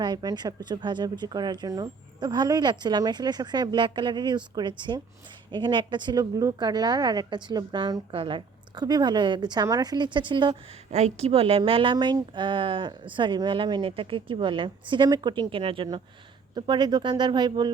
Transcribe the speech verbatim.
Fry pan সব কিছু ভাজাভুজি করার জন্য। তো ভালোই লাগছিলো। আমি আসলে সবসময় ব্ল্যাক কালারের ইউজ করেছি। এখানে একটা ছিল ব্লু কালার আর একটা ছিল ব্রাউন কালার, খুবই ভালো লেগেছে। আমার আসলে ইচ্ছা ছিল কি বলে মেলামাইন সরি মেলামাইন এটাকে কি বলে সিরামিক কোটিং কেনার জন্য। তো পরে দোকানদার ভাই বলল